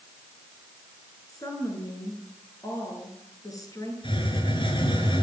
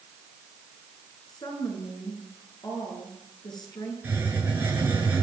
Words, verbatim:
Summoning all the strength within.